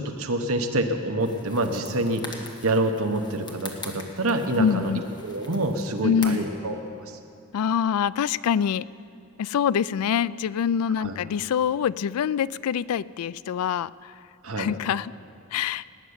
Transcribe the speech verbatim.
っと挑戦したいと思って、まあ、実際にやろうと思ってる方とかだったら、田舎の一歩もすごいあると思います。ああ、確かに。そうですね。自分のなんか理想を自分で作りたいっていう人は、はい。なんか